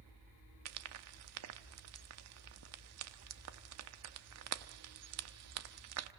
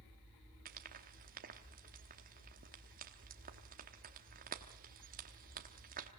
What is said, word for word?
(no speech)